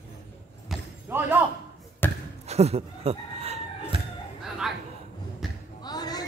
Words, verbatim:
Vô vô. Đây.